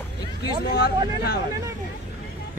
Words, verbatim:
इक्कीस नौ अट्ठावन।